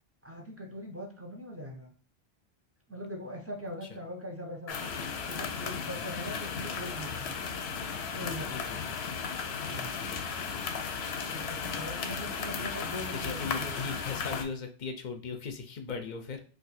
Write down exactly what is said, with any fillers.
आधी कटोरी बहुत कम नहीं हो जाएगा? मतलब देखो ऐसा क्या होता है, अच्छा। चावल का हिसाब ऐसा होता है कि जैसे एक बर्तन है ना, तो उसमें थोड़ी सी थोड़ी सी देखिए। तो मतलब मतलब मतलब वो तो जैसे मतलब जिज्ञासा भी हो सकती है, छोटी हो किसी की, बड़ी हो फिर।